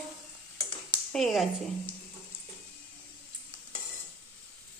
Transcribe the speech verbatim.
হয়ে গেছে।